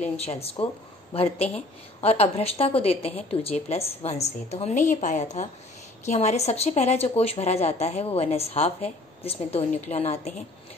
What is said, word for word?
Potentials को भरते हैं और अभ्रष्टता को देते हैं टू जे प्लस वन से। तो हमने ये पाया था कि हमारे सबसे पहला जो कोश भरा जाता है वो वन एस हाफ है, जिसमें दो न्यूक्लियन आते हैं।